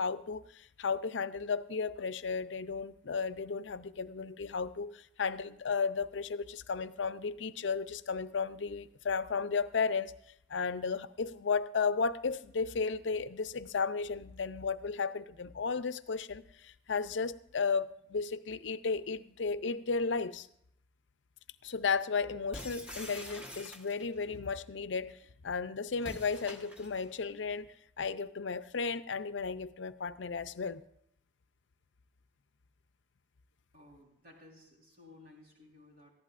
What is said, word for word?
how to how to handle the peer pressure. They don't uh, they don't have the capability how to handle uh, the pressure which is coming from the teacher, which is coming from the from, from their parents. And uh, if what uh, what if they fail the, this examination, then what will happen to them? All this question has just uh, basically eat a, eat, their- eat their lives. So that's why emotional intelligence is very very much needed. And the same advice I'll give to my children, I give to my friend, and even I give to my partner as well. Oh, that is so nice to hear that.